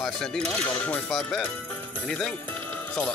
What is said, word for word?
Five cent D, no, one twenty-five bet. Anything?